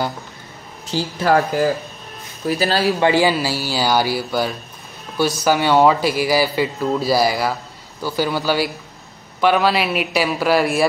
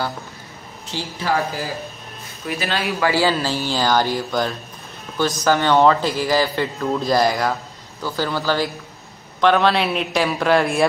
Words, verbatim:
ठीक ठाक है, कोई इतना भी बढ़िया नहीं है यार ये, पर कुछ समय और टिकेगा फिर टूट जाएगा। तो फिर मतलब एक परमानेंट नहीं, टेम्पररी है।